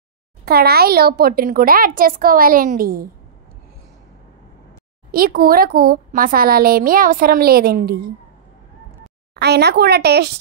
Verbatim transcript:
కడాయిలో పొట్టును కూడా యాడ్ చేసుకోవాలండి. ఈ కూరకు మసాలాలు ఏమీ అవసరం లేదండి, అయినా కూడా టేస్ట్